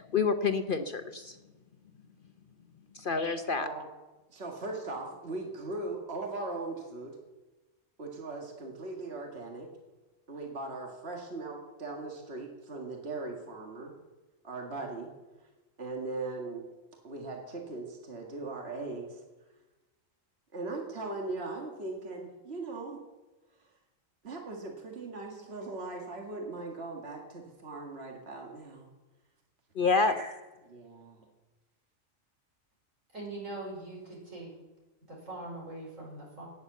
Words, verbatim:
We were penny pinchers. So there's that. So first off, we grew all of our own food, which was completely organic. And we bought our fresh milk down the street from the dairy farmer, our buddy. And then we had chickens to do our eggs. And I'm telling you, I'm thinking, you know, that was a pretty nice little life. I wouldn't mind going back to the farm right about now. Yes. Yeah. And you know, you could take the farm away from the farm,